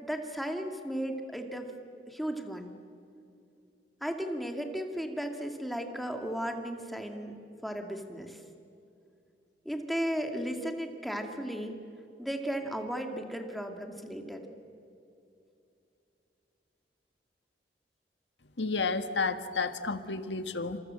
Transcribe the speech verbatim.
That silence made it a f- huge one. I think negative feedbacks is like a warning sign for a business. If they listen it carefully, they can avoid bigger problems later. Yes, that's that's completely true.